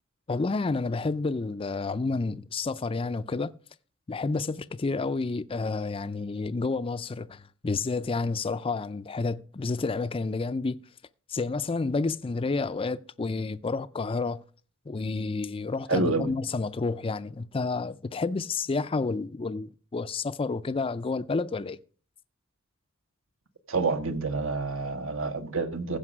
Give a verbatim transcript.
والله يعني انا بحب ال- عموما السفر يعني وكده. بحب اسافر كتير قوي، آه يعني جوه مصر بالذات، يعني الصراحه يعني الحتت بالذات الاماكن اللي جنبي، زي مثلا باجي اسكندريه اوقات وبروح القاهره، ورحت حلو قبل كده قوي. مرسى مطروح. يعني انت بتحب السياحه وال... وال... والسفر وكده جوه البلد ولا ايه؟ طبعا جدا، انا انا بجد